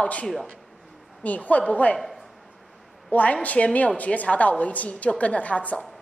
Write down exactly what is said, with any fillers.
去了，你会不会完全没有觉察到危机，就跟着他走？